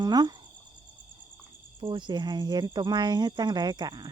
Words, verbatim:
เนาะปูสิให้เห็นตัวไม้ให้จังไรกะ